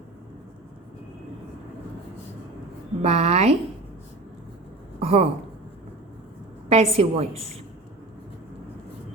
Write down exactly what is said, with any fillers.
by her. Passive voice.